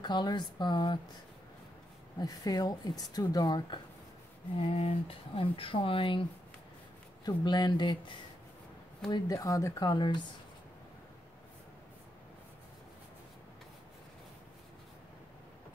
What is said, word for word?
colors, but I feel it's too dark, and I'm trying to blend it with the other colors.